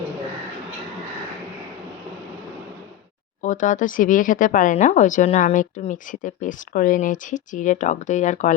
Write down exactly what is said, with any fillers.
ও তো অত চিবিয়ে খেতে পারে না, ওই জন্য আমি একটু মিক্সিতে পেস্ট করে নিয়েছি জিরে, টক দই আর কলা